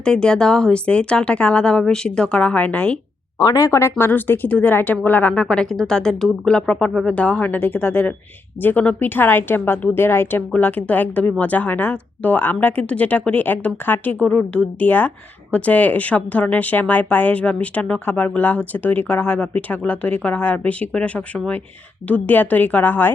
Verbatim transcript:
দিয়ে দেওয়া হয়েছে, চালটাকে আলাদাভাবে সিদ্ধ করা হয় নাই। অনেক অনেক মানুষ দেখি দুধের আইটেমগুলো রান্না করে, কিন্তু তাদের দুধগুলো প্রপারভাবে দেওয়া হয় না দেখে তাদের যে কোনো পিঠার আইটেম বা দুধের আইটেমগুলো কিন্তু একদমই মজা হয় না। তো আমরা কিন্তু যেটা করি একদম খাঁটি গরুর দুধ দিয়া হচ্ছে সব ধরনের সেমাই, পায়েস বা মিষ্টান্ন খাবারগুলা হচ্ছে তৈরি করা হয় বা পিঠাগুলা তৈরি করা হয়, আর বেশি করে সবসময় দুধ দিয়া তৈরি করা হয়।